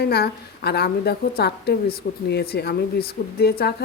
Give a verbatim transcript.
না। আর আমি দেখো চারটে বিস্কুট নিয়েছি, আমি বিস্কুট দিয়ে চা খাই।